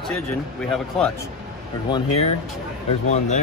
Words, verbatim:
engine, we have a clutch. There's one here, there's one there.